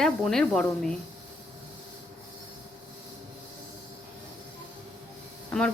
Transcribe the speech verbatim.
বোনের বড় মেয়ে। আমার